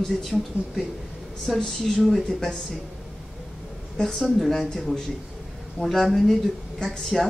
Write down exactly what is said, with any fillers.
Nous étions trompés. Seuls six jours étaient passés. Personne ne l'a interrogé. On l'a amené de Caxias